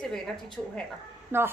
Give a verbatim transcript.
til venner, de to hanner. Nå,